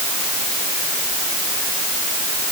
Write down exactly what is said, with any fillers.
(no speech)